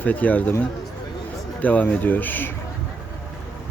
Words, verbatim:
Afet yardımı devam ediyor.